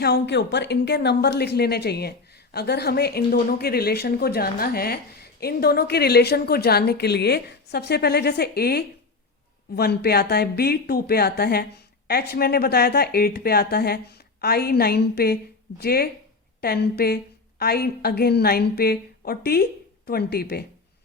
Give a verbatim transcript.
संख्याओं के ऊपर इनके नंबर लिख लेने चाहिए। अगर हमें इन दोनों के रिलेशन को जानना है, इन दोनों के रिलेशन को जानने के लिए सबसे पहले जैसे ए वन पे आता है, बी टू पे आता है, एच मैंने बताया था एट पे आता है, आई नाइन पे, जे टेन पे, आई अगेन नाइन पे और टी ट्वेंटी पे।